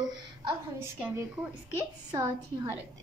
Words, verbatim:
अब हम इस कैमरे को इसके साथ यहाँ रख दें।